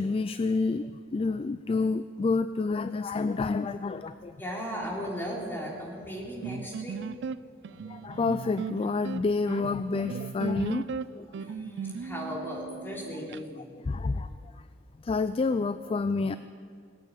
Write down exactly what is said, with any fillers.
We should to go together sometime. Yeah, I would love that. Um, maybe next week. Perfect. What day work best for you? Mm, how about Thursday evening? Thursday work for me.